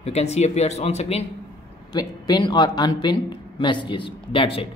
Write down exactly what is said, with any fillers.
you can see appears on screen. Pin or unpin messages. That's it.